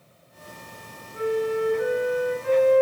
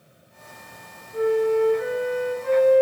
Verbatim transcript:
(no speech)